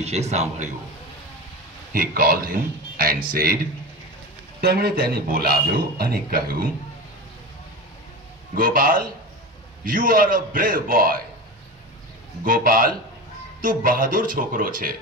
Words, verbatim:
विषय सांभळ्यो. He called him and said, તેમણે તેને બોલાવ્યો અને કહ્યું, Gopal, you are a brave boy. Gopal, તું બહાદુર છોકરો છે.